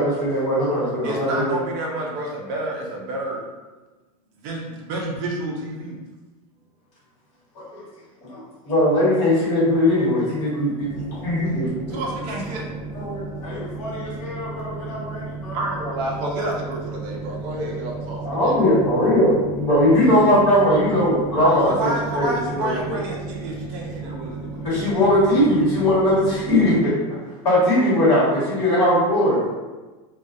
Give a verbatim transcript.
It's not gonna be that much, bro. It's a better, it's a better, better visual T V. No, let me say it video. It's it. Toss me can't hit. Hey, funny as hell, bro. Get up, ready, bro. Nah, get out the thing, bro. Go ahead, get up the talk. I'm here for real. Bro, if you know my grandma, you know grandma. Why did you bring your granny a T V if she can't hit it? Because she wanted a T V. She wanted another T V. Her T V went out because she didn't have a board.